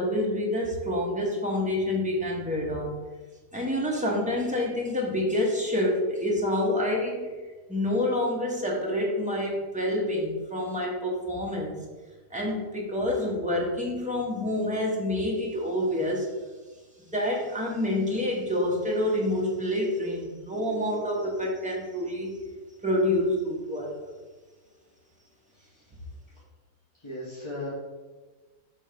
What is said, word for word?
always be the strongest foundation we can build on. And you know, sometimes I think the biggest shift is how I no longer separate my well being from my performance. And because working from home has made it obvious that I'm mentally exhausted or emotionally drained, no amount of effect can truly produce good work. Yes, uh,